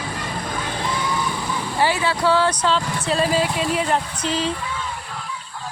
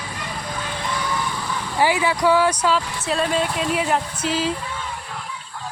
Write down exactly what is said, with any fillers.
এই দেখো সব ছেলে মেয়েকে নিয়ে যাচ্ছি।